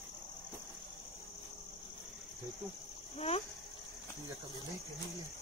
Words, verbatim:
Thấy tu? Hả? Đi ra cầm lấy cái này đi.